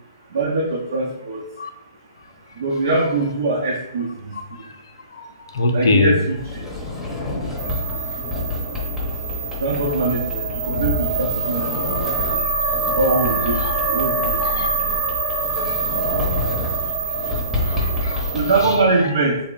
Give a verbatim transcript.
management of transport, because we have those who are exposed in the school, like the Okay. S U G, transport management, we complete with transport management, all we do, what we do. The transport management